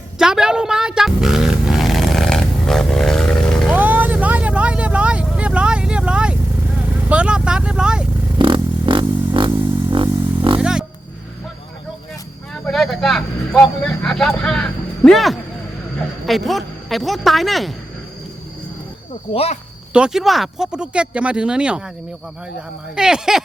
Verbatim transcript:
จับเอาลงมาจับโอ้เรียบร้อยเรียบร้อยเรียบร้อยเรียบร้อยเรียบร้อยเปิดรอบตัดเรียบร้อยได้ไม่ได้กระจ้างบอกเลยอาชาผ้าเนี่ยไอ้พดไอ้พดตายแน่กลัวตัวคิดว่าพดโปรตุเกสจะมาถึงเนื้อเนี่ยน่าจะมีความพยายามมา